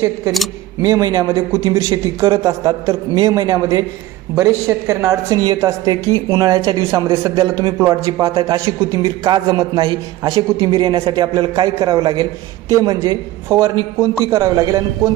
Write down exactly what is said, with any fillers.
शेतकरी मे महिन्यामध्ये कोथिंबीर शेती करत असतात, तर मे महिन्यामध्ये बरेच शेतकऱ्यांना अडचणी येत असते की उन्हाळ्याच्या दिवसामध्ये सध्याला तुम्ही प्लॉट जी पाहतायत अशी कोथिंबीर का जमत नाही, अशी कोथिंबीर येण्यासाठी आपल्याला काय करावं लागेल, ते म्हणजे फवारणी कोणती करावी लागेल आणि कोण